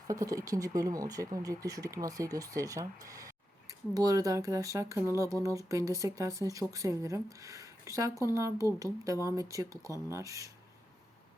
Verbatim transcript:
Fakat o ikinci bölüm olacak. Öncelikle şuradaki masayı göstereceğim. Bu arada arkadaşlar kanala abone olup beni desteklerseniz çok sevinirim. Güzel konular buldum. Devam edecek bu konular.